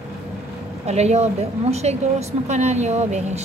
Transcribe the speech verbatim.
حالا یا به اون شکل درست میکنن یا به این